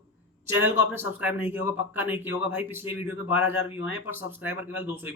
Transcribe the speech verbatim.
Channel को आपने subscribe नहीं किया होगा, पक्का नहीं किया होगा भाई। पिछले वीडियो पे बारह हजार व्यू आए पर सब्सक्राइबर केवल दो सौ ही